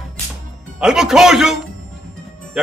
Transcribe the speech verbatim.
Albo kozioł!